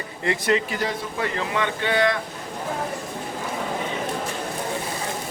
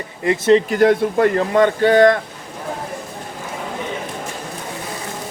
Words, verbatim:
एकशे एक्केचाळीस रुपये एम मार्क